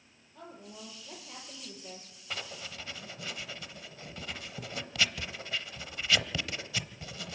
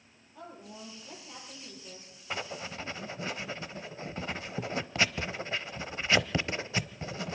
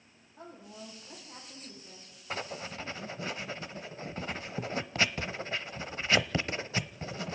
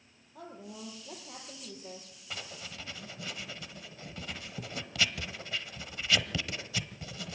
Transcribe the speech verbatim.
Oh, well, what happened with that?